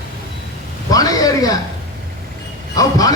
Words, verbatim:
பனை ஏறிய அவ